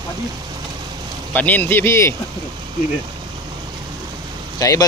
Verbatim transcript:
ปลานิ่นที่พี่ใส่เบ